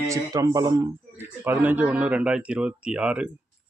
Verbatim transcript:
சிற்றம்பலம் பதினஞ்சு ஒன்று ரெண்டாயிரத்தி இருபத்தி ஆறு